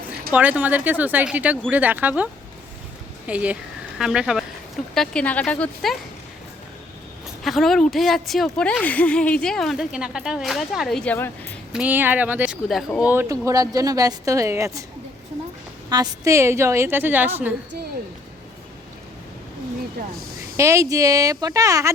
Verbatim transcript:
পরে তোমাদেরকে সোসাইটিটা ঘুরে দেখাবো। এই যে আমরা সবাই টুকটাক কেনাকাটা করতে এখন আবার উঠে যাচ্ছি ওপরে। এই যে আমাদের কেনাকাটা হয়ে গেছে, আর ওই যে আমার মেয়ে আর আমাদের স্কু দেখো, ও একটু ঘোরার জন্য ব্যস্ত হয়ে গেছে। আসতে ওই যে এর কাছে যাস না। এই যে পটা